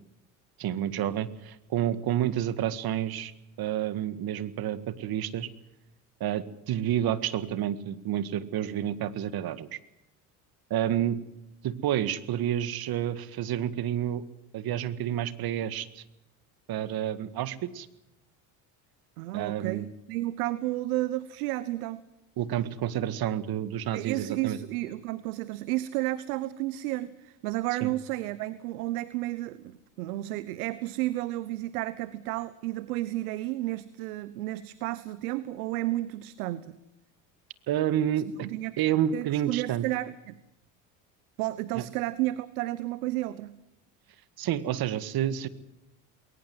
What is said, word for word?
Sim, muito jovem, com, com muitas atrações, ah, mesmo para, para turistas, ah, devido à questão também de muitos europeus virem cá fazer Erasmus. Ahm, Depois poderias ah, fazer um bocadinho, a viagem um bocadinho mais para este, para hum, Auschwitz, Ah, ok. ahm, Tem o campo de, de refugiados, então. o campo de concentração do- dos nazis, Esse, exatamente. isso, e o campo de concentração. Isso, se calhar, gostava de conhecer. Mas agora não Sim. sei, é bem com- onde é que meio de. Não sei, é possível eu visitar a capital e depois ir aí, neste, neste espaço de tempo, ou é muito distante? Se Ahm, não tinha que, É um que bocadinho escolher, se distante. calhar. po- Então, se calhar, tinha que optar entre uma coisa e outra. Sim, ou seja, se, se